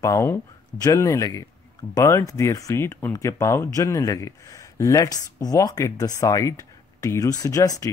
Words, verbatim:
पाँव जलने लगे। burnt their feet, उनके पाँव जलने लगे। let's walk at the side, टीरू suggested.